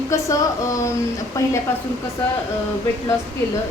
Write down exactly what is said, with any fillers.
कसं पहिल्यापासून कसं वेट लॉस केलं